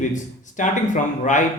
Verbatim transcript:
bits starting from right